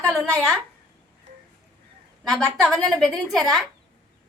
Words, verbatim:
ఉన్నాయా? నా భర్త ఎవరినైనా బెదిరించారా?